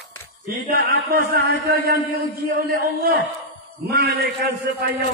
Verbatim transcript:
Tidak apa sahaja yang diuji oleh Allah, malaikat supaya